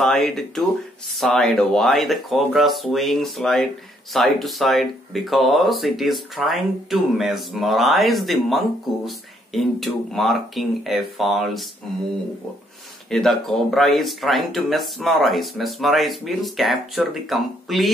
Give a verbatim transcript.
side to side. Why the cobra swings like side to side? Because it is trying to mesmerize the mongoose into marking a false move. The cobra is trying to mesmerize. Mesmerize means capture the complete